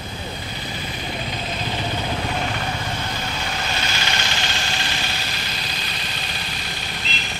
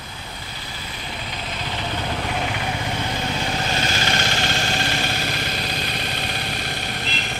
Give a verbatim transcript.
(no speech)